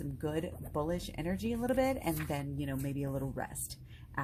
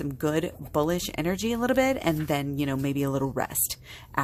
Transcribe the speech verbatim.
some good bullish energy a little bit, and then, you know, maybe a little rest